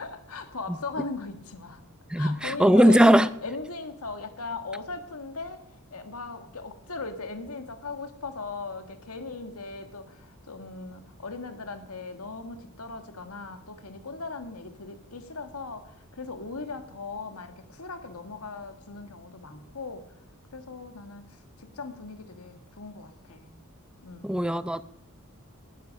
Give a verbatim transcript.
더 앞서가는 거 있지 마. 어 뭔지 알아. 엠지인 척 약간 어설픈데 막 억지로 이제 엠지인 척 하고 싶어서 이렇게 괜히 이제 또 좀 어린애들한테 너무 뒤떨어지거나 또 괜히 꼰대라는 얘기 듣기 싫어서 그래서 오히려 더 막 이렇게 쿨하게 넘어가 주는 경우도 많고 그래서 나는 직장 분위기 되게 좋은 것 같아. 음. 오, 야, 나